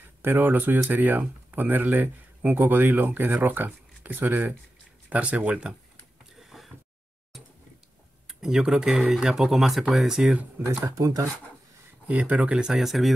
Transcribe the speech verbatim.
pero lo suyo sería ponerle un cocodrilo que es de rosca, que suele darse vuelta. Yo creo que ya poco más se puede decir de estas puntas y espero que les haya servido.